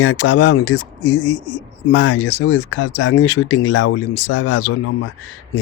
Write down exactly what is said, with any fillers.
Ngiyacabanga ukuthi manje sekuyisikhathi angisho ukuthi ngilawula imisakazo noma